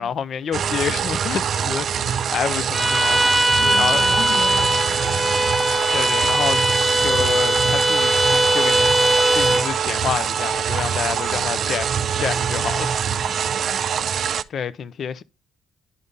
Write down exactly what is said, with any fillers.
然后后面又接一个什么词 F 什么什么，然后对对，然后就他自己就给你自己名字简化一下，就让大家都叫他 Jack Jack 就好了。对，挺贴心。